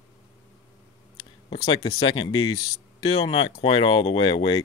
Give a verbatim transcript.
Looks like the second bee's still not quite all the way awake.